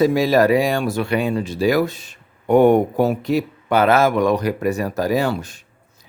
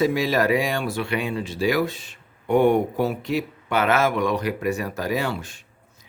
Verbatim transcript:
semelharemos o reino de Deus? Ou com que parábola o representaremos?